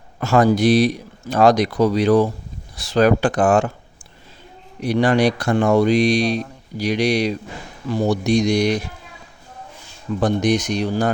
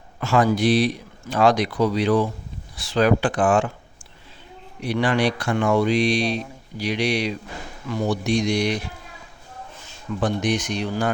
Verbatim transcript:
ਹਾਂਜੀ ਆਹ ਦੇਖੋ ਵੀਰੋ, ਸਵਿਫਟ ਕਾਰ ਇਹਨਾਂ ਨੇ ਖਨੌਰੀ ਜਿਹੜੇ ਮੋਦੀ ਦੇ ਬੰਦੇ ਸੀ ਉਹਨਾਂ